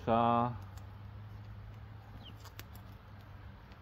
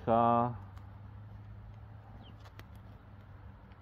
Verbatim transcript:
자.